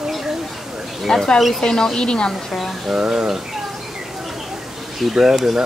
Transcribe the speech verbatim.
Yeah. That's why we say no eating on the trail. Ah. See, Brad, they're not